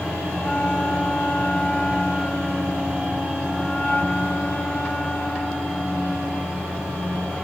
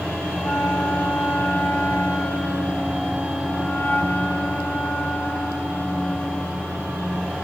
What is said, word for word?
(no speech)